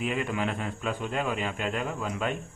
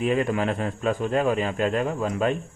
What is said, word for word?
दिया गया तो माइनस माइनस प्लस हो जाएगा और यहाँ पे आ जाएगा वन बाई